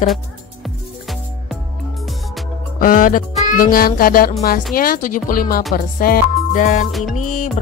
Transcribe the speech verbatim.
ter uh, dengan kadar emasnya tujuh puluh lima persen, dan ini